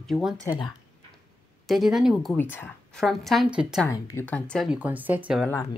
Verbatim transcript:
You won't tell her. Daddy Danny will go with her. From time to time, you can tell you can set your alarm.